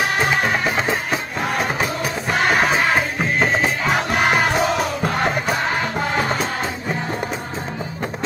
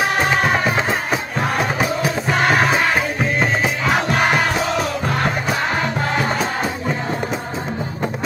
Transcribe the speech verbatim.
(no speech)